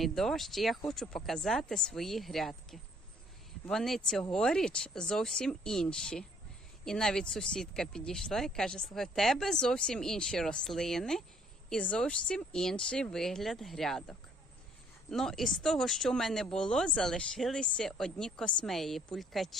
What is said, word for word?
Дощ, і я хочу показати свої грядки. Вони цьогоріч зовсім інші. І навіть сусідка підійшла і каже, слухай, в тебе зовсім інші рослини і зовсім інший вигляд грядок. Ну, із того, що в мене було, залишилися одні космеї, пулькачі.